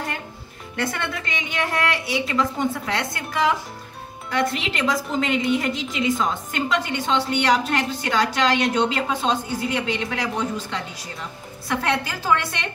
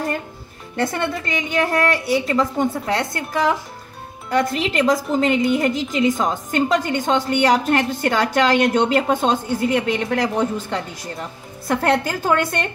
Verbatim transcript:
है। लहसुन अदरक ले लिया है एक टेबलस्पून सफ़ेद सिरका, थ्री टेबलस्पून मैंने ली है जी chilli sauce, simple chilli sauce ली, आप चाहें तो सिराचा या जो भी आपका सॉस इजीली अवेलेबल है वो यूज़ कर दीजिएगा। सफ़ेद तिल थोड़े से,